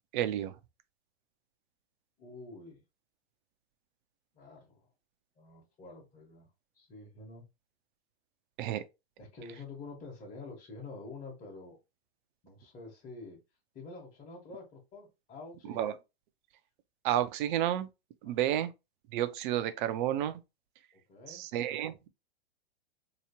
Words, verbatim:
Helio. Uy, claro, estaba fuerte ya. Oxígeno. Es que yo siento que uno pensaría en el oxígeno de una, pero no sé si. Dime las opciones otra vez, por favor. A, oxígeno. Va- A, oxígeno. B, dióxido de carbono. Ok. C,